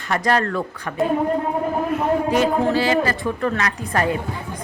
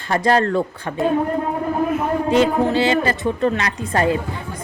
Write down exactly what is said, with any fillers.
হাজার লোক খাবে। দেখুন একটা ছোট্ট নাতি সাহেব